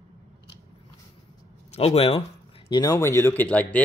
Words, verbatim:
Oh well, you know, when you look at it like this,